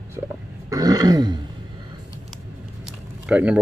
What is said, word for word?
So, pack number